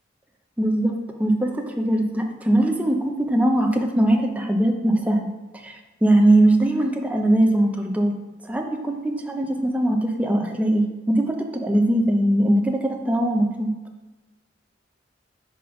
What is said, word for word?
بالضبط، ومش بس triggers لأ، كمان لازم يكون في تنوُّع كده في نوعية التحديات نفسها، يعني مش دايمًا كده ألغاز ومطاردات، ساعات بيكون في challenges مثلًا عاطفي أو أخلاقي، ودي برضه بتبقى لذيذة يعني لإن كده، كده التنوُّع مطلوب.